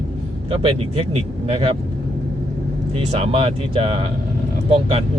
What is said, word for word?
ก็เป็นอีกเทคนิคนะครับที่สามารถที่จะป้องกัน